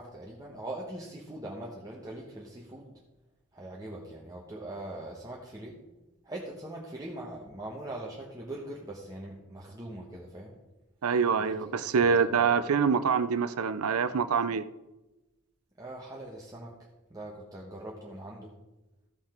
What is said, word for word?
تقريبا هو اكل السي فود عامه، لو انت ليك في السي فود هيعجبك يعني. هو بتبقى سمك فيليه، حته سمك فيليه مع... معموله على شكل برجر، بس يعني مخدومه كده، فاهم؟ ايوه ايوه، بت... بس ده فين المطاعم دي مثلا؟ الاقيها في مطاعم ايه؟ آه حلقه السمك ده كنت جربته من عنده.